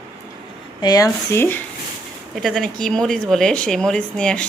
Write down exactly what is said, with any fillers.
এই আনছি, এটা জানি কি মরিচ বলে, সেই মরিচ নিয়ে আসছি।